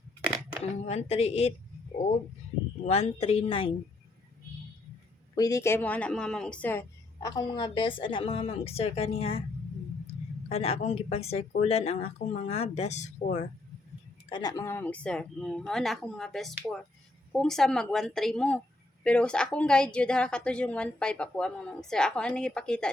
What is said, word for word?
one thirty-eight o one thirty-nine. Pwede kayo mo anak mga mamag-sir. Akong mga best anak mga mamag-sir kaniha. Kana akong gipang circulan ang akong mga best four. Kana mga mamag-sir. Hmm. Mao na akong mga best four. Kung sa mag one three mo. Pero sa akong guide yun, ha, kato yung one five ako ang mga mamag-sir. Ako ano ipakita